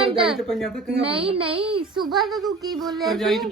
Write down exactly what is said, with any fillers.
ਨਹੀਂ ਨਹੀਂ ਸੁਬਹ ਤੋਂ ਤੂੰ ਕੀ ਬੋਲਿਆ ਸੀ?